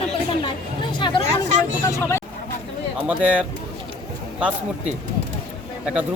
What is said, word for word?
আমাদের পাঁচ মূর্তি একটা